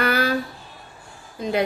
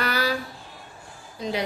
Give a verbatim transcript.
እንደዚህ